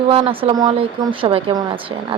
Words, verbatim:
আসসালামু আলাইকুম, সবাই কেমন আছেন?